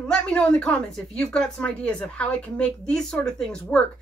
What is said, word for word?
Let me know in the comments if you've got some ideas of how I can make these sort of things work